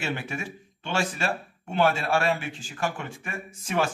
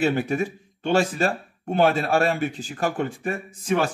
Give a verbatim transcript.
gelmektedir. Dolayısıyla bu madeni arayan bir kişi Kalkolitik'te Sivas